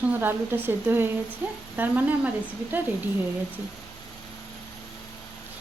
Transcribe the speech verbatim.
আমার আলুটা সেদ্ধ হয়ে গেছে, তার মানে আমার রেসিপিটা রেডি হয়ে গেছে।